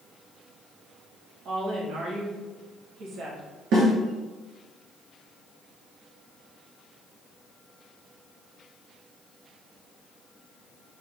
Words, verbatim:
All in, are you? He said.